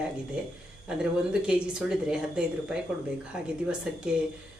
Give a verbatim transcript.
ಆಗಿದೆ. ಅಂದರೆ ಒಂದು ಕೆ ಜಿ ಸುಳಿದ್ರೆ ಹದಿನೈದು ರೂಪಾಯಿ ಕೊಡಬೇಕು. ಹಾಗೆ ದಿವಸಕ್ಕೆ